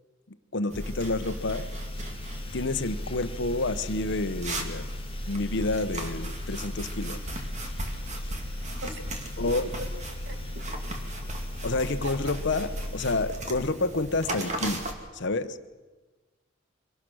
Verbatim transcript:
cuando te quitas la ropa, tienes el cuerpo así de mi vida de trescientos kilos. O, o sea, que con ropa, o sea, con ropa cuenta hasta el kilo, ¿sabes?